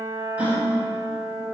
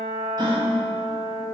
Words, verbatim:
(no speech)